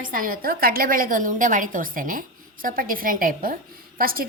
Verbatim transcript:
ನಾನು ಇವತ್ತು ಕಡಲೆಬೇಳೆದು ಒಂದು ಉಂಡೆ ಮಾಡಿ ತೋರಿಸ್ತೇನೆ, ಸ್ವಲ್ಪ ಡಿಫ್ರೆಂಟ್ ಟೈಪ್. ಫಸ್ಟ್